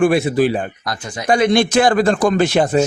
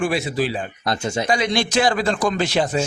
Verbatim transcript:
বেশি দুই লাখ। আচ্ছা আচ্ছা, তাহলে নিশ্চয়ই আর বেতন কম বেশি আছে।